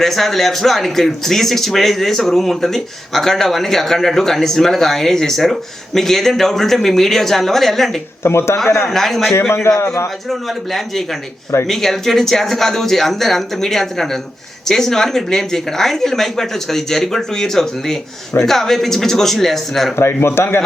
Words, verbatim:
ప్రసాద్ ల్యాబ్స్లో ఆయనకి three sixty five days ఒక room ఉంటుంది. అఖండ వన్కి అఖండ టూకి అన్ని సినిమాలకు ఆయనే చేశారు. మీకు ఏదైనా డౌట్ ఉంటే మీ మీడియా ఛానల్ వాళ్ళు వెళ్ళండి, మధ్యలో ఉన్న వాళ్ళు బ్లేమ్ చేయకండి. మీకు హెల్ప్ చేయడం చేత కాదు, అందరు అంత మీడియా అంత అంటారు, చేసిన వాళ్ళు మీరు బ్లేమ్ చేయకండి. ఆయనకి వెళ్ళి మైక్ పెట్టవచ్చు కదా, ఇది జరిగి కూడా టూ ఇయర్స్ అవుతుంది, ఇంకా అవే పిచ్చి పిచ్చి క్వశ్చన్లు వేస్తున్నారు.